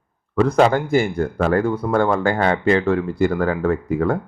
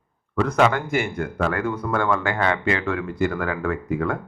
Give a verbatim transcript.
ഒരു sudden change. തലേ ദിവസം വരെ വളരെ ഹാപ്പി ആയിട്ട് ഒരുമിച്ചിരുന്ന രണ്ട് വ്യക്തികൾ